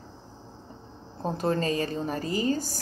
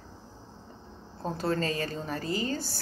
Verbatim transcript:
Contornei ali o nariz.